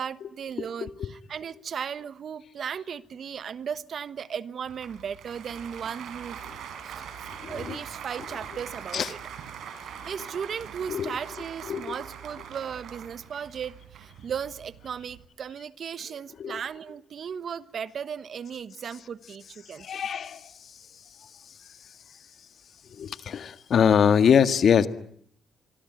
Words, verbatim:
that they learn, and a child who plant a tree understand the environment better than one who reads five chapters about it. A student who starts a small school uh, business project learns economic communications, planning, teamwork better than any exam could teach, you can say. Uh, yes, yes.